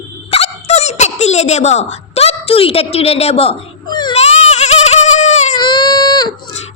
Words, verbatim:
তোর চুলটা তুলে দেব, তোর চুলটা তুলে দেব।